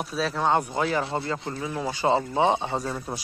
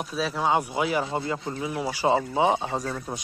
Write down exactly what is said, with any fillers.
ده يا جماعه صغير اهو بياكل منه ما شاء الله اهو زي ما انتم